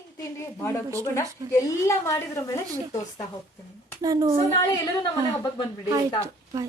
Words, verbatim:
ತಿಂಡಿ ಮಾಡಕ್ ಹೋಗೋಣ. ಎಲ್ಲ ಮಾಡಿದ್ರ ಮೇಲೆ ನಿಮಗೆ ತೋರಿಸ್ತಾ ಹೋಗ್ತೀನಿ ನಾನು. ನಾಳೆ ಎಲ್ಲರೂ ನಮ್ಮ ಮನೆ ಹಬ್ಬಕ್ಕೆ ಬಂದ್ಬಿಡಿ ಆಯ್ತಾ.